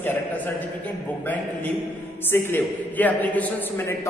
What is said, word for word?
character certificate, book bank, leave, sick leave, ये applications मैंने